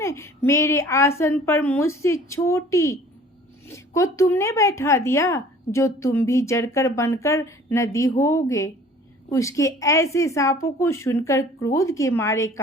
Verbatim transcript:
मेरे आसन पर मुझसे छोटी को तुमने बैठा दिया, जो तुम भी जड़कर बनकर नदी होगे। उसके ऐसे शापों को सुनकर क्रोध के मारे